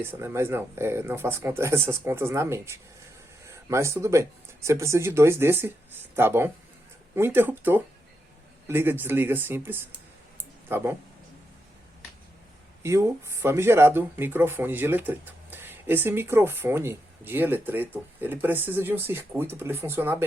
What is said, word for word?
né? Mas não, é, não faço conta, essas contas na mente. Mas tudo bem. Você precisa de dois desse, tá bom? Um interruptor, liga, desliga simples, tá bom? E o famigerado microfone de eletreto. Esse microfone de eletreto, ele precisa de um circuito para ele funcionar bem.